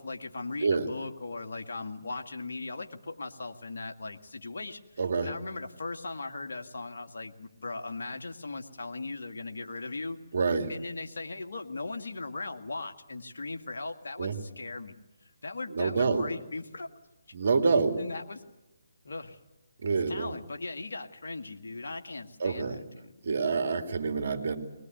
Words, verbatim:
like if I'm reading yeah. a book or like I'm watching a media, I like to put myself in that like situation. Okay. And I remember the first time I heard that song, I was like, bro, imagine someone's telling you they're gonna get rid of you, right? And, and they say, hey, look, no one's even around. Watch and scream for help. That would yeah. scare me. That would no that doubt. would break me. No doubt. And that was, ugh, yeah, talent. But yeah, he got cringy, dude. I can't stand okay. that. Dude. Yeah, I, I couldn't even identify.